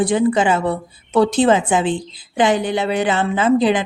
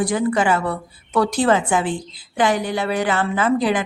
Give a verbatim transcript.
भजन करावं, पोथी वाचावी, राहिलेला वेळ रामनाम घेण्यात